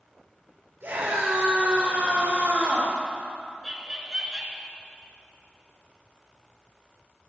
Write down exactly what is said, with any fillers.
(no speech)